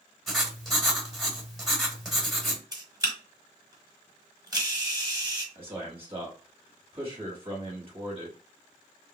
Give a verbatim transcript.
I saw him stop, push her from him toward it.